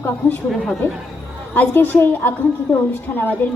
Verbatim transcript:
কখন শুরু হবে? আজকে সেই আকাঙ্ক্ষিত অনুষ্ঠান আমাদের